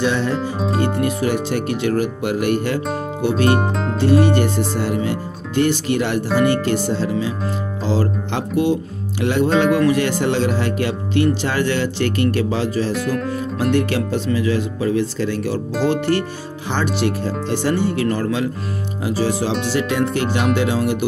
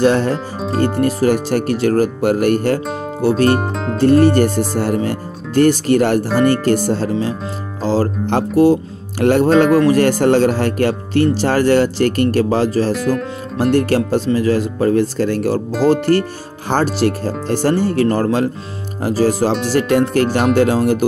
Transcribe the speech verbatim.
है कि इतनी सुरक्षा की ज़रूरत पड़ रही है, वो भी दिल्ली जैसे शहर में, देश की राजधानी के शहर में। और आपको लगभग लगभग मुझे ऐसा लग रहा है कि आप तीन चार जगह चेकिंग के बाद जो है सो मंदिर कैंपस में जो है सो प्रवेश करेंगे। और बहुत ही हार्ड चेक है, ऐसा नहीं है कि नॉर्मल जो है सो आप जैसे टेंथ के एग्ज़ाम दे रहे होंगे तो